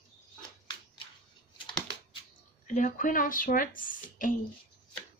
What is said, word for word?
اللي هو Queen of Swords A.